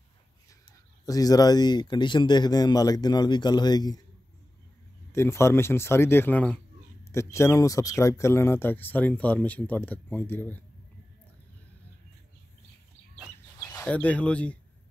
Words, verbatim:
ਅਸੀਂ ਜ਼ਰਾ ਇਹਦੀ ਕੰਡੀਸ਼ਨ ਦੇਖਦੇ ਹਾਂ, ਮਾਲਕ ਦੇ ਨਾਲ ਵੀ ਗੱਲ ਹੋਏਗੀ ਤੇ ਇਨਫੋਰਮੇਸ਼ਨ ਸਾਰੀ ਦੇਖ ਲੈਣਾ ਤੇ ਚੈਨਲ ਨੂੰ ਸਬਸਕ੍ਰਾਈਬ ਕਰ ਲੈਣਾ ਤਾਂ ਕਿ ਸਾਰੀ ਇਨਫੋਰਮੇਸ਼ਨ ਤੁਹਾਡੇ ਤੱਕ ਪਹੁੰਚਦੀ ਰਹੇ। ਇਹ ਦੇਖ ਲਓ ਜੀ,